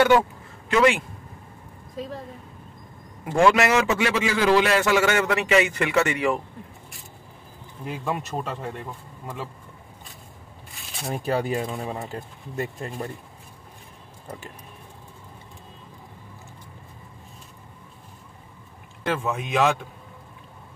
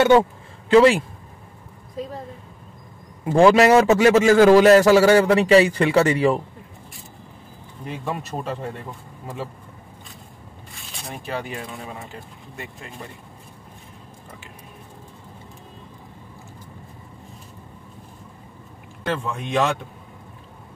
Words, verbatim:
कर दो। क्यों भाई? सही बात है, बहुत महंगा और पतले पतले से रोल है, ऐसा लग रहा है पता नहीं क्या ही छिलका दे दिया हो। ये एकदम छोटा सा है देखो, मतलब यानी क्या दिया है इन्होंने बना के, देखते हैं एक बारी। ओके वाहियात